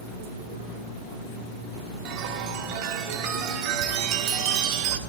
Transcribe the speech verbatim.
(no speech)